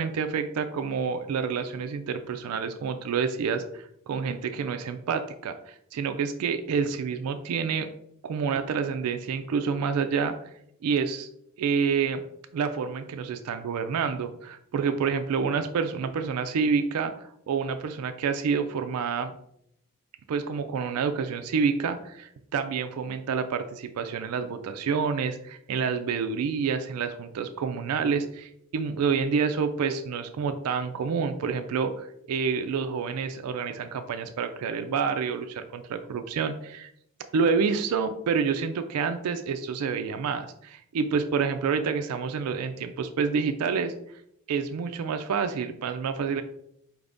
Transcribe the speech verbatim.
afecta como las relaciones interpersonales, como tú lo decías, con gente que no es empática, sino que es que el civismo tiene como una trascendencia incluso más allá y es eh, la forma en que nos están gobernando. Porque, por ejemplo, unas pers- una persona cívica o una persona que ha sido formada pues como con una educación cívica, también fomenta la participación en las votaciones, en las vedurías, en las juntas comunales, y hoy en día eso pues no es como tan común. Por ejemplo, eh, los jóvenes organizan campañas para cuidar el barrio, luchar contra la corrupción. Lo he visto, pero yo siento que antes esto se veía más. Y pues, por ejemplo, ahorita que estamos en, los, en tiempos pues digitales, es mucho más fácil, más, más fácil